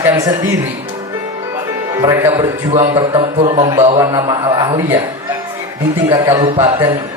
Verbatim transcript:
kan sendiri. Mereka berjuang bertempur membawa nama Al-Ahliyah di tingkat kabupaten